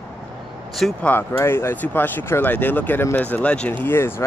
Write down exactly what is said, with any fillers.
Tupac, right? Like Tupac Shakur, like they look at him as a legend. He is, right?